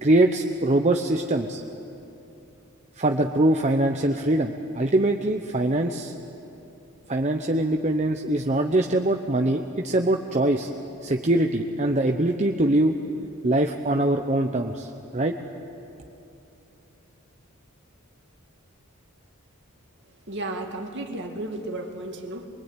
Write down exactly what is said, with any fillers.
creates robust systems for the true financial freedom. Ultimately, finance financial independence is not just about money, it's about choice, security, and the ability to live life on our own terms, right? Yeah, I completely agree with your points, you know.